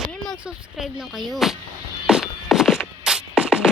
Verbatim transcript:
Eh, mag-subscribe na kayo.